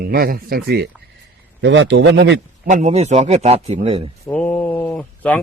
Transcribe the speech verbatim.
มาจังสี่แต่ว่าตัวมันมันมีมันมันมีสองคือตัดถิ่มเลยโอ้สอง